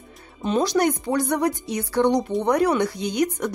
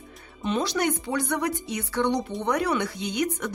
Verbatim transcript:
Можно использовать и скорлупу вареных яиц